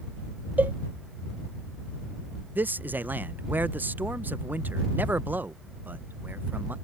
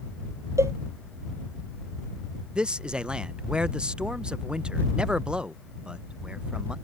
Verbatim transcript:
This is a land where the storms of winter never blow, but where from month